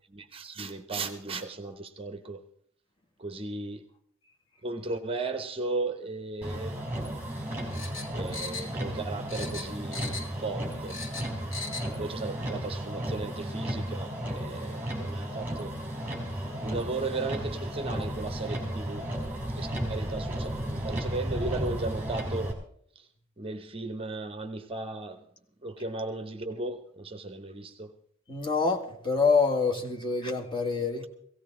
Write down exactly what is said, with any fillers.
mettersi nei panni di un personaggio storico così controverso e, e un carattere così forte. E poi c'è stata una trasformazione anche fisica e ha fatto un lavoro veramente eccezionale in quella serie tivù e sta carità sta ricevendo. Io l'avevo già notato nel film anni fa, lo chiamavano Gigrobot, non so se l'hai mai visto. No, però ho sentito dei gran pareri.